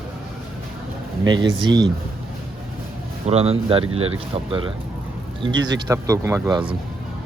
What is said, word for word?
Magazine. Buranın dergileri, kitapları. İngilizce kitap da okumak lazım.